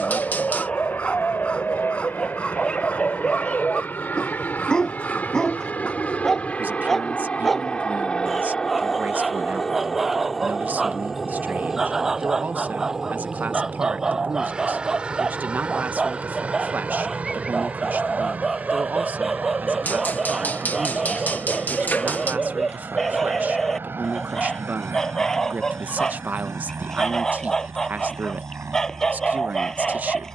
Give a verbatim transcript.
There were also, as a class apart, the bruisers, which did not lacerate the flesh, but only crushed the bone. There were also, as a class apart, the bruisers, which did not lacerate the flesh, but only crushed the bone, gripped with such violence that the iron teeth passed through it, skewering its tissue.